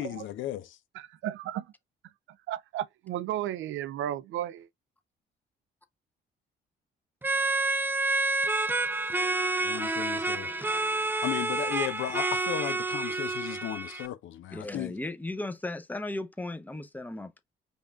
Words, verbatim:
I guess. Well, go ahead, bro. Go ahead. I mean, but that, yeah, bro, I, I feel like the conversation's just going in circles, man. Yeah, I think, you, you're going to stand, stand on your point. I'm going to stand on my point.